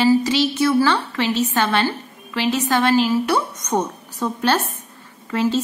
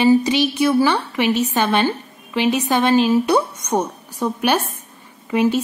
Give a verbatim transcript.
Then three cube now twenty-seven. twenty-seven into four. So plus twenty-seven.